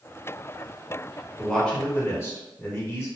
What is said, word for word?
The watching of the nest and the easy